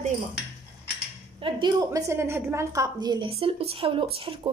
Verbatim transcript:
ديما غديروا مثلا هاد المعلقه ديال العسل وتحاولوا تحركوا